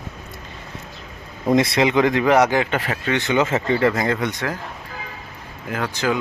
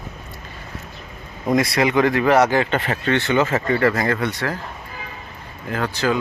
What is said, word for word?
উনি সেল করে দিবে। আগে একটা ফ্যাক্টরি ছিল, ফ্যাক্টরিটা ভেঙে ফেলছে। এ হচ্ছে